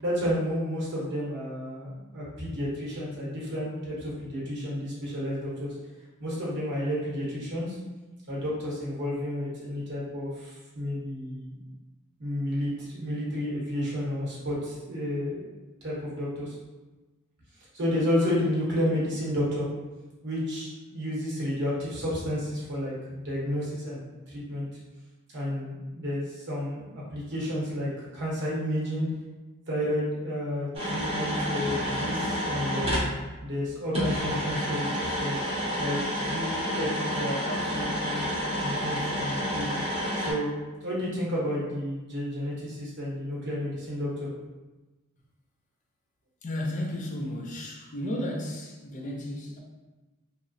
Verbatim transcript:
That's why mo- most of them are, are pediatricians and different types of pediatricians, these specialized doctors. Most of them are either pediatricians or doctors involving with any type of maybe milit- military aviation or sports uh, type of doctors. So there's also the nuclear medicine doctor, which uses radioactive substances for like diagnosis and treatment. And there's some applications like cancer imaging, thyroid uh, treatment for disease, and uh, there's organ function studies as well. Like the the things are absolutely intense and crazy. So what do you think about the ge- geneticist and the nuclear medicine doctor? Yeah, thank you so much. We know that genetics